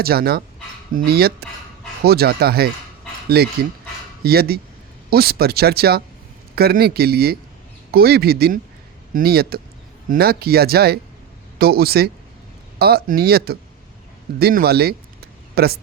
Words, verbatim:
जाना नियत हो जाता है, लेकिन यदि उस पर चर्चा करने के लिए कोई भी दिन नियत न किया जाए तो उसे अनियत दिन वाले प्रस्ताव